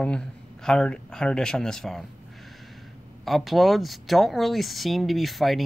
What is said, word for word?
one hundred-ish on this phone. Uploads don't really seem to be fighting